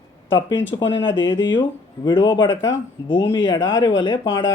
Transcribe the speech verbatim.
తప్పించుకొనినదేదియు విడువబడక భూమి ఎడారి వలె పాడా